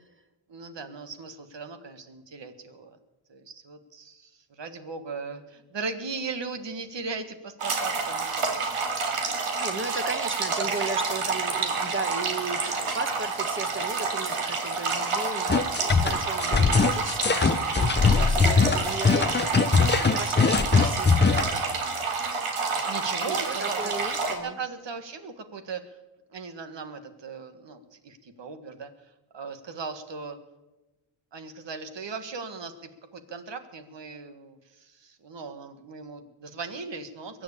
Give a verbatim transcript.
Ну да, но смысл всё равно, конечно, не терять его. То есть вот, ради бога, дорогие люди, не теряйте паспорта, потому что Не, ну это конечно, тем более, что там, да, и паспорт, и все остальные документы, которые нужны, хорошо Ничего, это, оказывается, вообще был какой-то, они зна нам этот, э, ну, вот их типа Uber, да, а, сказал, что они сказали, что и вообще он у нас типа какой-то контрактник, мы, ф ну, он мы ему дозвонились, но он ска